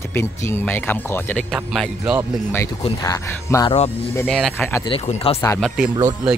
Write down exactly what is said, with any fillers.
จะเป็นจริงไหมคำขอจะได้กลับมาอีกรอบหนึ่งไหมทุกคนค่ะมารอบนี้ไม่แน่นะคะอาจจะได้ขนข้าวสารมาเต็มรถเลย